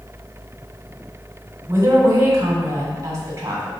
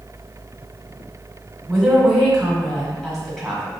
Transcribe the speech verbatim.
Whither away, comrade? Asked the traveler.